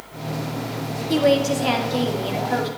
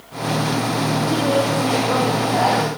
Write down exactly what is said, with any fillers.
He waved his hand warningly.